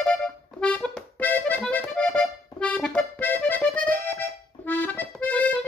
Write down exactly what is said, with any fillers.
(no speech)